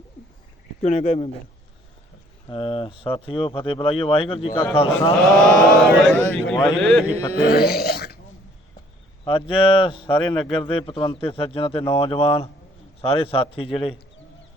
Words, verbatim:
ਚੁਣੇ ਗਏ ਮੈਂਬਰ। ਸਾਥੀਓ ਫਤਿਹ ਬੁਲਾਈਏ। ਵਾਹਿਗੁਰੂ ਜੀ ਕਾ ਖਾਲਸਾ ਵਾਹਿਗੁਰੂ ਜੀ ਕੀ ਫਤਿਹ। ਅੱਜ ਸਾਰੇ ਨਗਰ ਦੇ ਪਤਵੰਤੇ ਸੱਜਣ ਅਤੇ ਨੌਜਵਾਨ ਸਾਰੇ ਸਾਥੀ ਜਿਹੜੇ